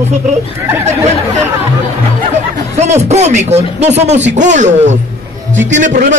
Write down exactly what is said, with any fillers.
Nosotros somos cómicos, no somos psicólogos. Si tiene problemas